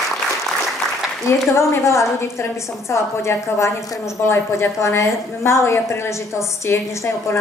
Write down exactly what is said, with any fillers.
Je tu veľmi veľa ľudí, ktorým by som chcela poďakovať, niektorým už bolo aj poďakované. Málo je príležitosti dnešného